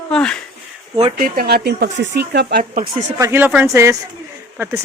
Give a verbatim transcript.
Ah, worth it ang ating pagsisikap at pagsisipag. Hello, Francis. Pati